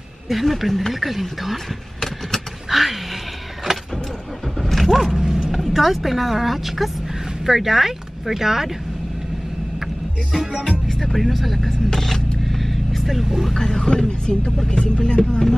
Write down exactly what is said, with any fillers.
Déjenme prender el calentón. Ay. Uh, y toda despeinada, ¿verdad, chicas? ¿Verdad? ¿Verdad? Lista para irnos a la casa, muchachos. Este lo pongo acá debajo de mi asiento porque siempre le ando dando